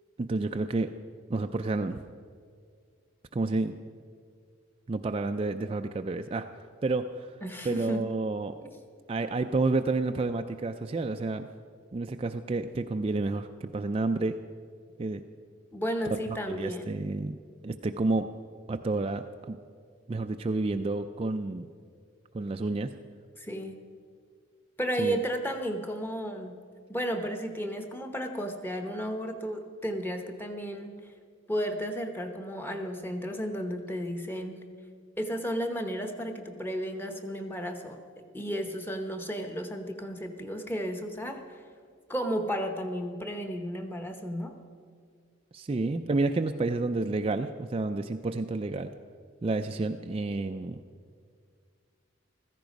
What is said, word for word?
Entonces yo creo que, no sé por qué, no, es como si no pararan de, de fabricar bebés. Ah, pero, pero ahí, ahí podemos ver también la problemática social, o sea, en este caso, ¿qué, qué conviene mejor? Que pasen hambre, que Bueno, toda la sí, familia también. esté, esté como a toda hora, mejor dicho, viviendo con, con las uñas. Sí. Pero ahí Sí, entra también como, bueno, pero si tienes como para costear un aborto, tendrías que también poderte acercar como a los centros en donde te dicen, esas son las maneras para que tú prevengas un embarazo. Y esos son, no sé, los anticonceptivos que debes usar como para también prevenir un embarazo, ¿no? sí, pero mira que en los países donde es legal, o sea, donde es cien por ciento legal la decisión, eh,